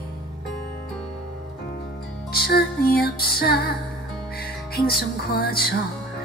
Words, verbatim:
進入山，輕鬆跨坐。